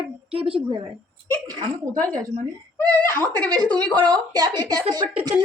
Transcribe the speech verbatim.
কে বেশি ঘুরে বেড়ায়? আমি কোথায় যাচ্ছি মানে আমার থেকে বেশি তুমি করো ক্যাফে ক্যাফে